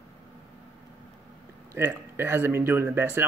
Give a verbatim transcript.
it, it hasn't been doing the best. And